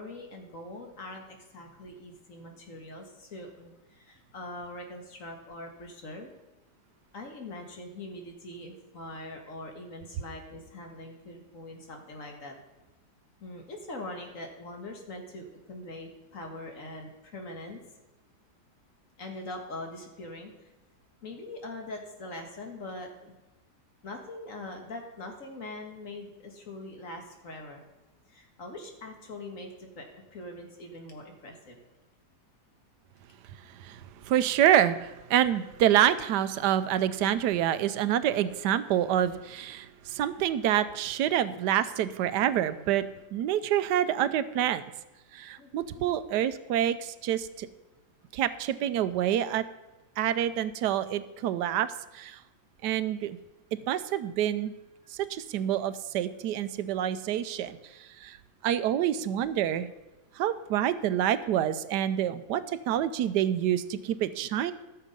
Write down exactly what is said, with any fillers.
Ivory and gold aren't exactly easy materials to uh, reconstruct or preserve. I imagine humidity, fire, or even slight mishandling could ruin something like that. Hmm, it's ironic that wonders meant to convey power and permanence ended up uh, disappearing. Maybe uh, that's the lesson, but nothing uh, that nothing man-made truly lasts forever, uh, which actually makes the py- pyramids even more impressive. For sure. And the Lighthouse of Alexandria is another example of something that should have lasted forever, but nature had other plans. Multiple earthquakes just kept chipping away at, at it until it collapsed, and it must have been such a symbol of safety and civilization. I always wonder how bright the light was and what technology they used to keep it shining